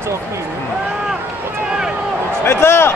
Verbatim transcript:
Heads up!